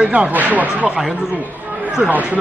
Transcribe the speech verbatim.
这样说，是我吃过海鲜自助最好吃的。